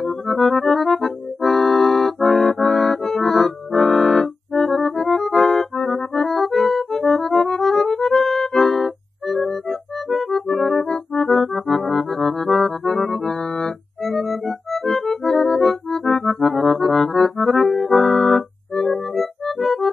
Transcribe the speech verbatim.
(no speech)